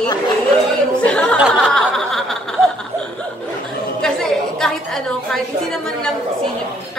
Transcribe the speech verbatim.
Kasi kahit ano, kahit hindi naman lang,